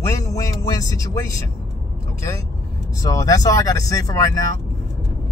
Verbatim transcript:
win-win-win situation. Okay? So that's all I got to say for right now.